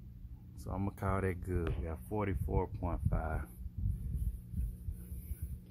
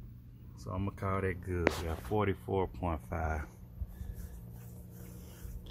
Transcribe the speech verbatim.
So I'm gonna call that good. We got forty-four point five.